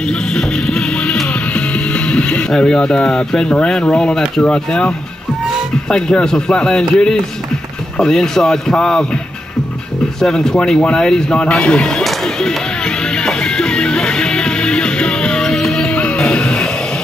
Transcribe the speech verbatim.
Hey, we got uh, Ben Moran rolling at you right now, taking care of some flatland duties of the inside carve seven twenty, one eighties, nine hundreds.